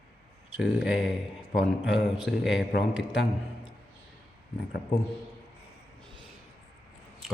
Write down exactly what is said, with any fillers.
ซื้อแอร์ผ่อนเออซื้อแอร์พร้อมติดตั้งนะครับผม